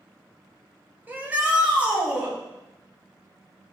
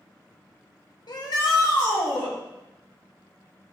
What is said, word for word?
No!